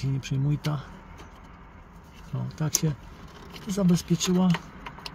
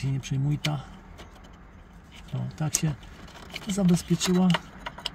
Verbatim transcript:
Nie przejmuj ta. No, tak się zabezpieczyła.